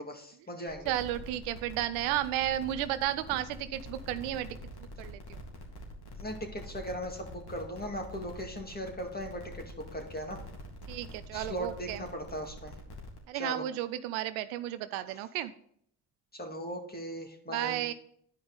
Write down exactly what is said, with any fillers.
तो बस पहुंच जाएंगे। चलो ठीक है फिर डन है। हाँ मैं मुझे बता दो कहाँ से टिकट्स बुक करनी है, मैं टिकट्स बुक कर लेती हूँ। नहीं टिकट्स वगैरह मैं सब बुक कर दूंगा, मैं आपको लोकेशन शेयर करता हूँ, एक बार टिकट्स बुक करके है ना। ठीक है चलो स्लॉट देखना पड़ता है उसमें। अरे हाँ वो जो भी तुम्हारे बैठे मुझे बता देना। ओके चलो ओके बाय।